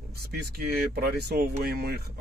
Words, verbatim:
в списке прорисовываемых